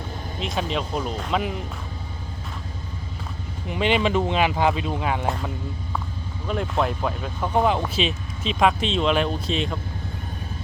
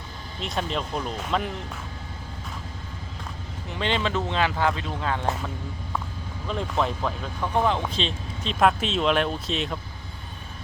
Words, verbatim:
มีคันเดียวโคโลมันไม่ได้มาดูงานพาไปดูงานอะไรมันก็เลยปล่อยปล่อยไปเขาก็ว่าโอเคที่พักที่อยู่อะไรโอเคครับ